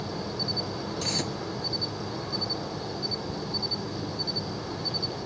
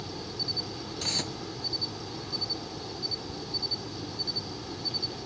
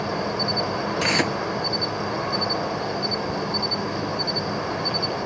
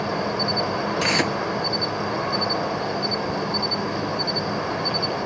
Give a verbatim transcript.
(no speech)